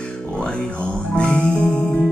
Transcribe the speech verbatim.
為何你